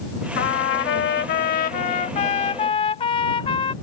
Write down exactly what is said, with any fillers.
(no speech)